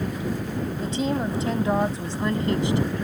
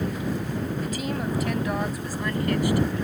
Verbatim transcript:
The team of ten dogs was unhitched